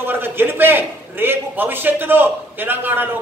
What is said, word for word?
వర్గ గెలిపే రేపు భవిష్యత్తులో తెలంగాణలో